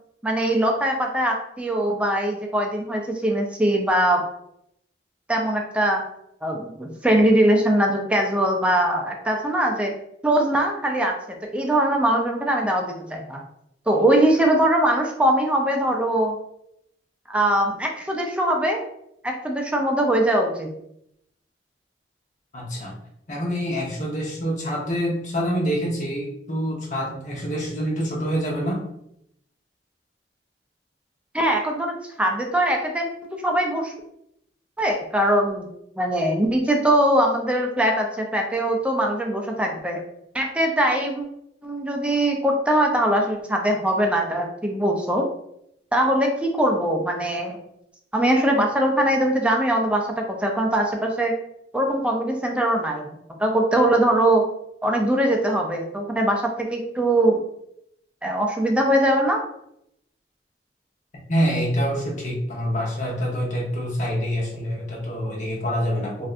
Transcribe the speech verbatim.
মানে এই লতায় পাতায় আত্মীয় বা এই যে কয়দিন হয়েছে চিনেছি বা তেমন একটা ফ্রেন্ডলি রিলেশন না, যে ক্যাজুয়াল বা একটা আছে না যে ক্লোজ না, খালি আছে, তো এই ধরনের মানুষজনকে না আমি দাওয়াত দিতে চাই না। তো ওই হিসেবে ধরো মানুষ কমই হবে, ধরো আহ একশো দেড়শো হবে, একশো দেড়শোর মধ্যে হয়ে যাওয়া উচিত। আচ্ছা, এখন এই একশো দেড়শো ছাদের ছাদ আমি দেখেছি, একটু ছাদ একশো দেড়শো জন একটু ছোট হয়ে যাবে না? হ্যাঁ, এখন ধরো ছাদে তো আর একটা টাইম তো সবাই বসবে, কারণ মানে নিচে তো আমাদের ফ্ল্যাট আছে, ফ্ল্যাটেও তো মানুষজন বসে থাকবে এট এ টাইম। যদি করতে হয় তাহলে আসলে ছাদে হবে না, এটা ঠিক বলছো। তাহলে কি করব মানে, আমি আসলে বাসার ওখানে একদম তো জানোই আমাদের বাসাটা কোথায়, ওখানে তো আশেপাশে ওরকম কমিউনিটি সেন্টারও নাই। ওটা করতে হলে ধরো অনেক দূরে যেতে হবে, তো ওখানে বাসার থেকে একটু আহ, অসুবিধা হয়ে যাবে না? হ্যাঁ, এটা অবশ্য ঠিক, আমার বাসাটা তো এটা একটু সাইডেই, আসলে এটা তো ওইদিকে করা যাবে না।